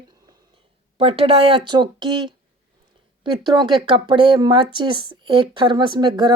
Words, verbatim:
पटड़ा या चौकी, पितरों के कपड़े, माचिस, एक थर्मस में गर्म